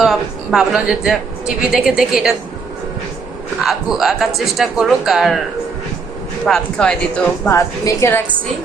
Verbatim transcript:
ভাবলাম যে টিভি দেখে দেখে এটা আঁকু আঁকার চেষ্টা করুক আর ভাত খাওয়াই দিত। ভাত মেখে রাখছি।